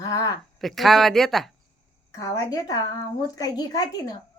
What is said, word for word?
હા ખાવા દેતા ખાવા દેતા હું જ કઈ ઘી ખાતી ને